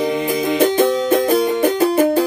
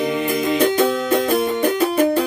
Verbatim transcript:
(no speech)